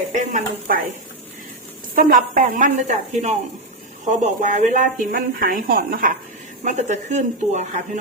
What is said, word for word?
แป้งมันลงไปสำหรับแป้งมันนะจ๊ะพี่น้องขอบอกว่าเวลาที่มันหายหอนนะคะมันก็จะขึ้นตัวค่ะพี่น้อง